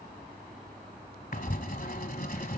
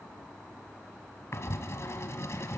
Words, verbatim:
(no speech)